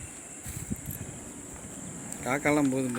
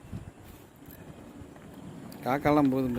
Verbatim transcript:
காக்காலாம் போகுது.